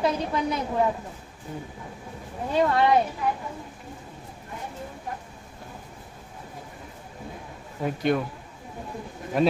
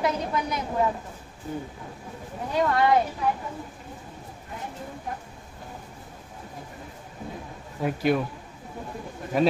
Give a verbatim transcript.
कैरी पण नाही गुळाचं हे आहे. थँक्यू.